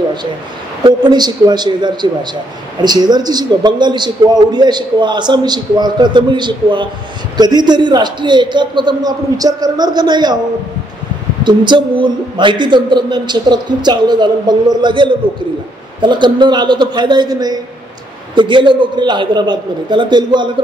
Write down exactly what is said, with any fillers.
भाषा आहे, कोकणी शिकवा शेजारची भाषा, आणि शेजारची शिकवा, बंगाली शिकवा, उडिया शिकवा, आसामी शिकवा, तमिळ शिकवा. कधीतरी राष्ट्रीय एकात्मता म्हणून आपण विचार करणार का नाही आहोत? तुमचं मूल माहिती तंत्रज्ञान क्षेत्रात खूप चांगलं झालं, बंगलोरला गेलं नोकरीला, त्याला कन्नड आलं तर फायदा आहे की नाही? ते गेलं नोकरीला हैदराबादमध्ये, त्याला तेलुगू आलं तर